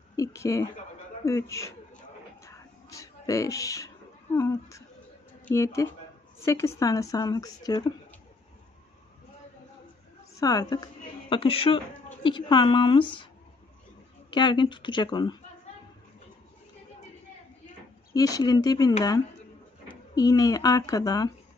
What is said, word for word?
iki, üç, dört, beş, altı, yedi, sekiz tane sarmak istiyorum. Sardık. Bakın şu iki parmağımız gergin tutacak onu. Yeşilin dibinden iğneyi arkadan